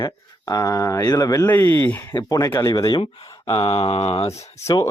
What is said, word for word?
இதில் வெள்ளை பூனைக்காளி விதையும் சோ